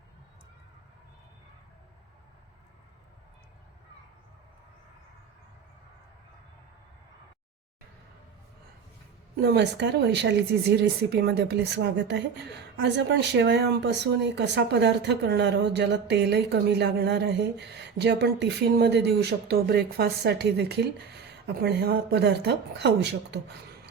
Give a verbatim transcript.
नमस्कार, वैशालीची झी रेसिपीमध्ये आपले स्वागत आहे। आज आपण शेवयांपासून एक असा पदार्थ करणार आहोत ज्याला तेलही कमी लागणार आहे, जे आपण टिफिनमध्ये देऊ शकतो, ब्रेकफास्टसाठी देखील आपण हा पदार्थ खाऊ शकतो।